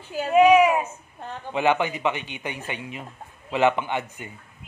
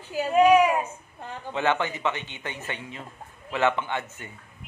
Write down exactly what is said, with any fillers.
Yes! Wala pa, hindi pa kikita yung sa inyo. Wala pang ads eh.